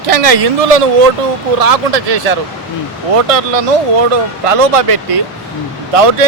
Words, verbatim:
ముఖ్యంగా హిందువులను ఓటుకు రాకుండా చేశారు. ఓటర్లను ఓటు ప్రలోభ పెట్టి దౌర్జన్యం